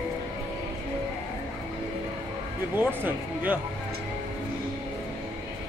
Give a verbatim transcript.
ये बोट्स हैं क्या?